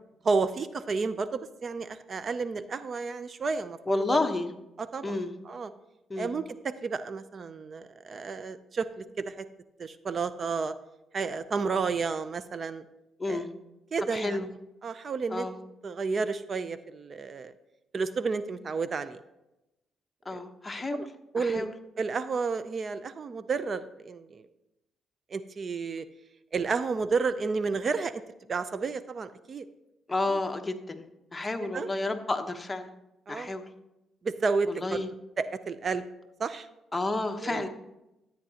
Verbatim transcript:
هو في كافيين برضه بس يعني أخ أقل من القهوة يعني شوية المفروض برضه. والله! آه طبعًا، إمم، آه. آآ إمم. ممكن تاكلي بقى مثلًا آآ chocolate كده حتّة شوكولاتة، ح تمراية مثلًا، آآ إمم. طب كده حلو. يعني. آه، حاولي إن أنتِ آه. تغيّري شوية في ال في الأسلوب اللي أنتِ متعوّدة عليه. آآ آه، هاحاول، طبعًا وال هاحاول. القهوة هي القهوة مُضرّة لإن أنتِ القهوة مُضرّة لإن من غيرها أنتِ بتبقي عصبية طبعًا أكيد. آه، جدًا. مش هاحاول كده؟ والله يا رب أقدر فعلًا، آه. هاحاول. بتزوّد لِك برضه والله دَقّات القلب، صح؟ آه، إمم. فعلًا.